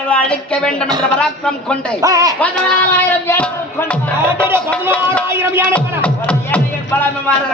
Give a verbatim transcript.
அழிக்க வேண்டும் என்ற பராக்கிரம் கொண்டு பதினாறாயிரம் பதினாறாயிரம் யானை பலம்